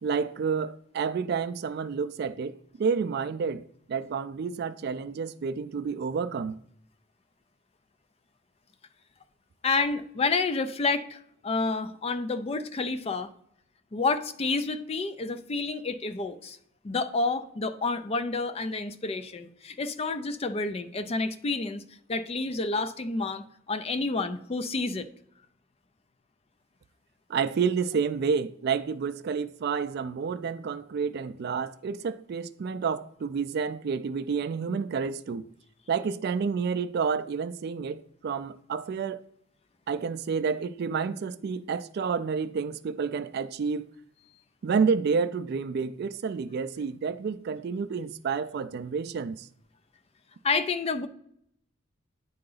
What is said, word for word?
Like uh, every time someone looks at it, they reminded that boundaries are challenges waiting to be overcome. And when I reflect uh, on the Burj Khalifa, what stays with me is a feeling it evokes, the awe, the on- wonder, and the inspiration. It's not just a building, it's an experience that leaves a lasting mark on anyone who sees it. I feel the same way. Like the Burj Khalifa is a more than concrete and glass. It's a testament of to vision, creativity, and human courage too. Like standing near it or even seeing it from afar, I can say that it reminds us the extraordinary things people can achieve when they dare to dream big. It's a legacy that will continue to inspire for generations. I think the